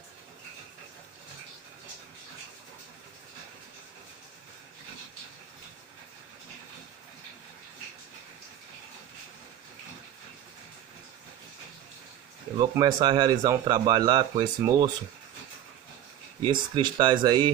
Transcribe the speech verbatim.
Eu vou começar a realizar um trabalho lá com esse moço. E esses cristais aí